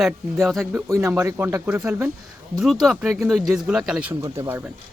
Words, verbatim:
দেওয়া থাকবে, ওই নাম্বারে কন্ট্যাক্ট করে ফেলবেন। দ্রুত আপনারা কিন্তু ওই ড্রেসগুলো কালেকশন করতে পারবেন।